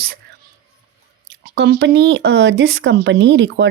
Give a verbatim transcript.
company uh, this company recorded